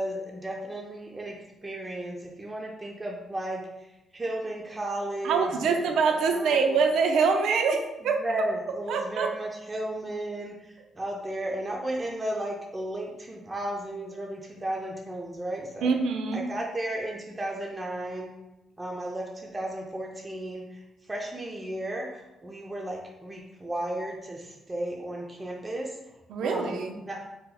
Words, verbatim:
Definitely an experience. If you want to think of like Hillman I College, was just about to say, was it Hillman? yes, it was very much Hillman out there, and I went in the like late two thousands, early twenty tens, right? So I Mm-hmm. got there in two thousand nine. Um, I left two thousand fourteen. Freshman year, we were like required to stay on campus. Um, Really?